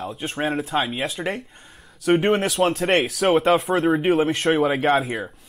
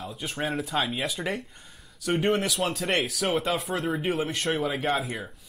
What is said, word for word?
I just ran out of time yesterday, so doing this one today. So without further ado, let me show you what I got here.